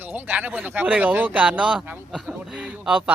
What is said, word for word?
โครงการนะเพื่อนครับไม่ได้โครงการเนาะเอา